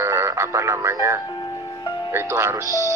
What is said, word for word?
uh, apa namanya itu harus